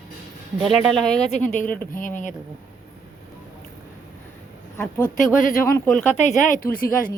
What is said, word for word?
ঢেলা ঢালা হয়ে গেছে, কিন্তু এগুলো একটু ভেঙে ভেঙে দেবো। আর প্রত্যেক বছর যখন কলকাতায় যাই তুলসী গাছ